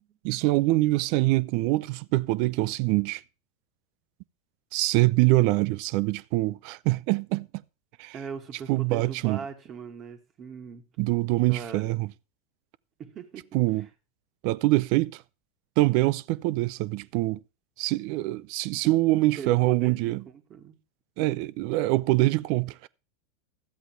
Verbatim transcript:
Isso em algum nível se alinha com outro superpoder que é o seguinte: ser bilionário, sabe? Tipo, É o tipo o superpoder do Batman, Batman, né? Sim, do, do Homem de claro. Ferro. Tipo, pra todo efeito, também é um superpoder, sabe? Tipo, se, eh, se, se o Homem de Ter Ferro algum poder de dia. compra, né? É, é o poder de compra.